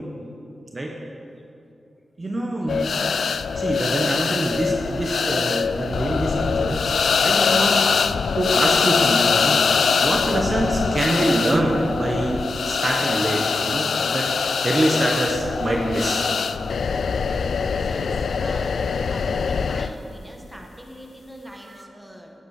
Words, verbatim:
right? You know, see, when I'm saying this, this, uh, doing this answer, I want to ask you something. What lessons can we learn by starting late? You know, that early starters might miss.